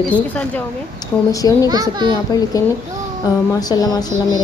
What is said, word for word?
इसके साथ जाओगे वो मैं शेयर नहीं कर सकती यहाँ पर, लेकिन माशाल्लाह माशाल्लाह मेरे